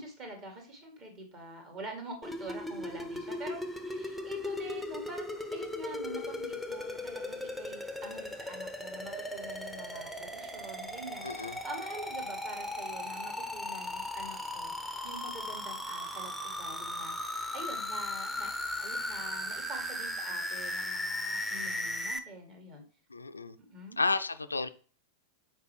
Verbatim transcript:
Diyos talaga kasi siyempre 'di ba, wala namang kultura kung wala din siya. Pero ito din 'no, parang ayun nga 'no, nabanggit mo na talagang ika'y ano rin sa anak mo na matutunan yung mga tradisyon, ganyan. Ah, mahalaga ba para sa'yo na matutunan ng anak mo yung magagandang asal at ugali na ayun, na na ayun, na naipasa din sa atin ng mga ninuno natin, ayun. Mm. Mm. Ah, sa totoo